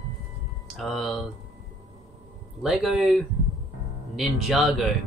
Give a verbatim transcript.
Uh, Lego Ninjago.